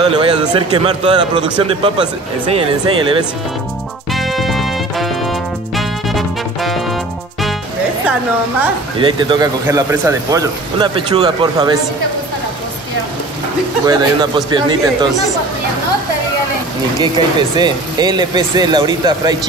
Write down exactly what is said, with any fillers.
No le vayas a hacer quemar toda la producción de papas. Enséñale, enséñale, ves. Esa nomás. Y de ahí te toca coger la presa de pollo. Una pechuga, porfa, ves. ¿Te gusta la pospierna? Bueno, y una pospiernita, okay. Entonces. Ni que K P C. L P C, Laurita Fry Chicken.